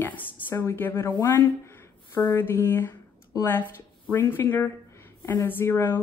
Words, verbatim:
Yes, so we give it a one for the left ring finger and a zero